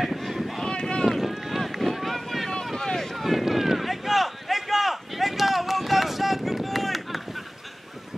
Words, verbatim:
Edgar! Edgar! Edgar! Well done, son! Good boy!